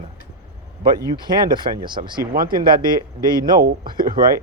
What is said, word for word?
But you can defend yourself. See, one thing that they, they know, right,